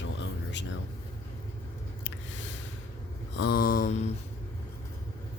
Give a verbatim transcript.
owners now. Um,